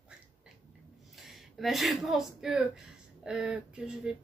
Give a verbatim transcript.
ben, je pense que, euh, que je vais